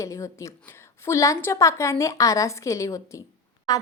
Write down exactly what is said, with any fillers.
केली होती. फुलांच्या पाकळ्यांनी आरास केली होती.